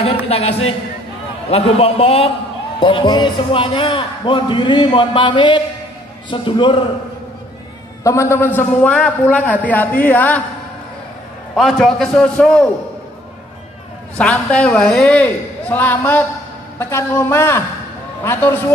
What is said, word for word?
Terakhir kita kasih lagu Pong-Pong. Ini semuanya mohon diri, mohon pamit. Sedulur teman-teman semua pulang hati-hati ya. Ojo kesusu. Santai wae. Selamat tekan omah. Matur suwun.